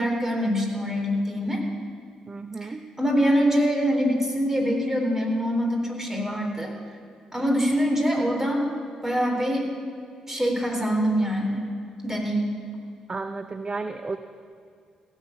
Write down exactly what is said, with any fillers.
görmemiştim oraya gittiğimi. Hı hı. Ama bir an önce hani bitsin diye bekliyordum. Memnun olmadığım çok şey vardı. Ama düşününce oradan bayağı bir şey kazandım yani. Deneyim. Anladım. Yani o